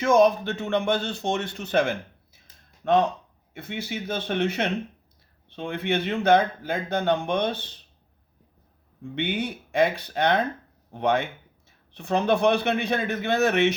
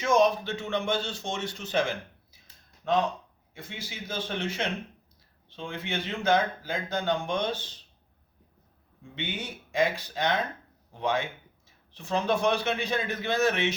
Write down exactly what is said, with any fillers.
ratio of the two numbers is four is to seven. Now if we see the solution, so if we assume that let the numbers be x and y. So from the first condition it is given the ratio